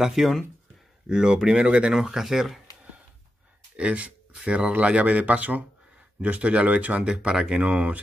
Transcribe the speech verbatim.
estación, lo primero que tenemos que hacer es cerrar la llave de paso. Yo esto ya lo he hecho antes para que no